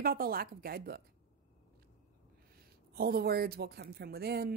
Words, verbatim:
about the lack of guidebook. All the words will come from within.